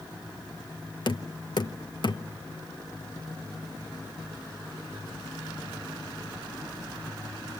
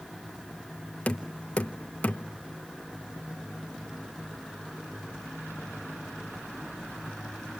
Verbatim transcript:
(no speech)